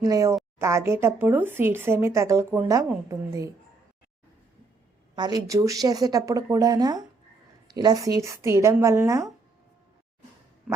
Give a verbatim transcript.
తాగేటప్పుడు సీడ్స్ ఏమీ తగలకుండా ఉంటుంది. మళ్ళీ జ్యూస్ చేసేటప్పుడు కూడా ఇలా సీడ్స్ తీయడం వలన